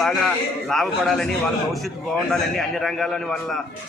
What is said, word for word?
బాగా లాభపడాలని, వాళ్ళ భవిష్యత్తు బాగుండాలని, అన్ని రంగాల్లోని వాళ్ళ